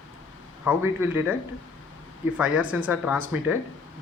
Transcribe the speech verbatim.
How it will detect? If I R sensor transmitted,